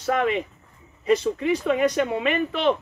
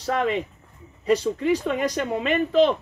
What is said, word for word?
¿Sabe? Jesucristo en ese momento